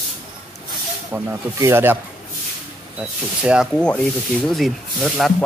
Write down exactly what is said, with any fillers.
còn cực kỳ là đẹp. Đấy, chủ xe cũ họ đi cực kỳ giữ gìn, lướt lát